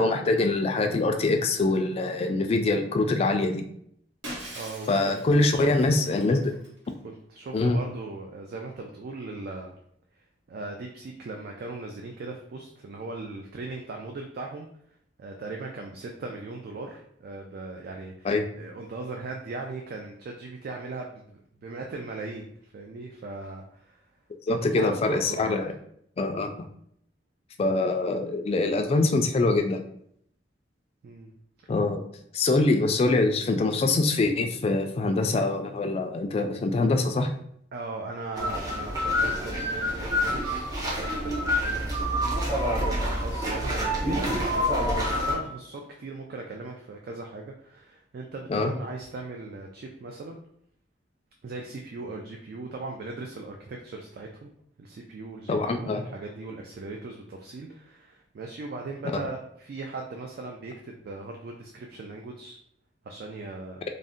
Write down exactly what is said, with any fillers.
هو محتاج الحاجات الار تي اكس والنفيديا الكروت العاليه دي. اه والله. فكل شويه الناس الناس ب... كنت شفت مم. برضو زي ما انت بتقول ديب سيك لما كانوا منزلين كده في بوست ان هو التريننج بتاع الموديل بتاعهم آه، تقريبا كان بستة مليون دولار. آه، ب- يعني ايوه اون ذا اذر هاند يعني كان تشات جي بي تي عاملها ب- بمئات الملايين، فاهمني؟ ف بالظبط كده، فرق برضو السعر. اه اه فالادفانسمنتس حلوه جدا. مم. اه بس قول لي بس قول لي يا يوسف، انت متخصص في ايه، في في هندسه ولا انت انت هندسه صح؟ اه انا انا في هندسة حاسبات وتكنولوجي. طبعا تخصص يعني عندنا تخصصات كتير، ممكن اكلمك في كذا حاجة. انت بتكون اه عايز تعمل تشيب مثلا زي السي بي يو او الجي بي يو، طبعا بندرس الاركتكتشرز بتاعتهم، السي بي يو والجي بي طبعا. يو اه والحاجات دي والاكسلريتورز بالتفصيل. ماشي، وبعدين اه بقى في حد مثلا بيكتب هاردوير ديسكريبشن لانجويج عشان